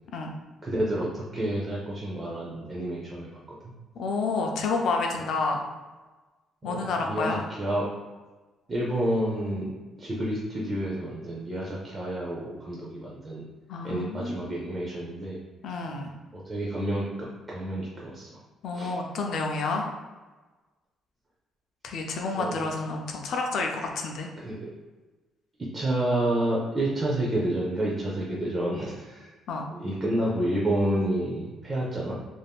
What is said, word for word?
응. 그대들 어떻게 살 것인가라는 애니메이션을 봤거든. 오, 제목 마음에 든다. 어느 어, 나라 거야? 미야자키 하 일본 지브리 스튜디오에서 만든 미야자키 하야오 감독이 만든 애니, 아, 마지막 애니메이션인데 응. 어, 되게 감명 깊, 감명 깊게 봤어. 어, 어떤 내용이야? 되게 제목만 어, 들어서는 엄청 철학적일 것 같은데. 그 이 차 일 차 세계대전인가 이 차 세계대전이 어, 끝나고 일본이 패했잖아.